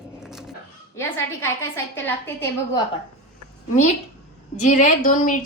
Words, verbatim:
यासाठी काय काय साहित्य लागते ते बघू आपण. मीठ, जिरे दोन मिनिट